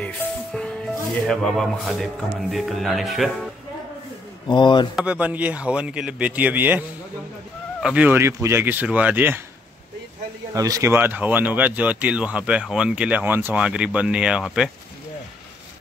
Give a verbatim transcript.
ये है बाबा महादेव का मंदिर कल्याणेश्वर, और यहाँ पे बन गई हवन के लिए बेटी अभी है, अभी हो रही है पूजा की शुरुआत। ये अब इसके बाद हवन होगा, जो तिल वहाँ पे हवन के लिए हवन सामग्री बननी है वहाँ पे।